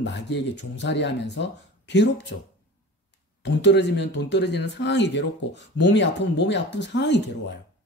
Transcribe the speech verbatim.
마귀에게 종살이하면서 괴롭죠. 돈 떨어지면 돈 떨어지는 상황이 괴롭고 몸이 아프면 몸이 아픈 상황이 괴로워요.